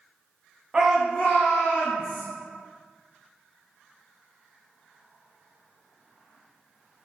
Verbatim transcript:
Advance!